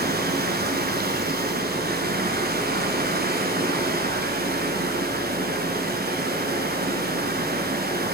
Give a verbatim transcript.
(no speech)